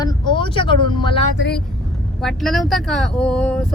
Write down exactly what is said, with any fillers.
पण ओच्या कडून मला तरी वाटलं नव्हतं का ओ